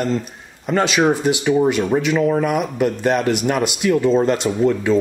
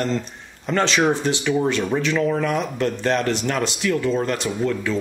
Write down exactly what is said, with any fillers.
And I'm not sure if this door is original or not, but that is not a steel door, that's a wood door.